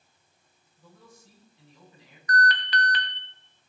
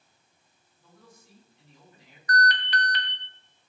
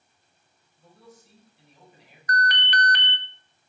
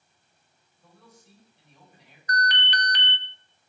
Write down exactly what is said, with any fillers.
The little seat in the open air.